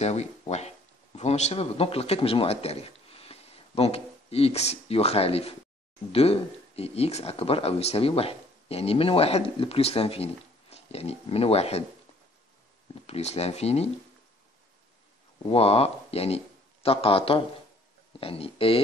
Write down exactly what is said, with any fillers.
تساوي واحد. مفهوم الشباب؟ دونك لقيت مجموعة التعريف. دونك إكس يخالف دو إي إكس أكبر أو يساوي واحد، يعني من واحد لبلوس لانفيني، يعني من واحد لبلوس لانفيني، و يعني تقاطع يعني A